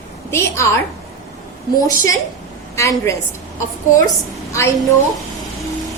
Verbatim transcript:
They are motion and rest. Of course, I know